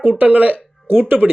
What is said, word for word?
കൂട്ടങ്ങളെ കൂട്ടുപിടി